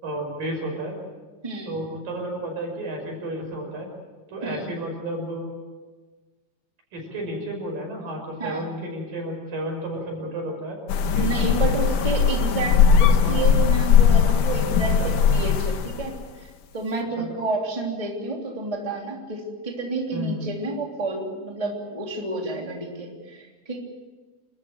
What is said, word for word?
Base होता है। तो हम्म। उतना तो मेरे को पता है कि एसिड की वजह से होता है। तो हम्म। एसिड मतलब इसके नीचे बोला है ना, हाँ, तो हाँ। सेवन के नीचे, मतलब सेवन तो मतलब न्यूट्रल होता है। नहीं, बट उसके एग्जैक्ट उसके मैं बोला था वो एग्जैक्ट पीएच है, ठीक है। तो मैं अच्छा। तुमको ऑप्शंस देती हूँ, तो तुम बताना किस कितने के हम्म नीचे में वो फॉल मतलब वो शुरू हो जाएगा डीके। ठीक।